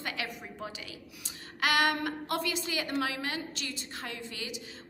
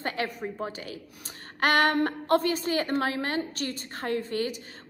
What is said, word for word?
for everybody. Um, obviously at the moment, due to COVID,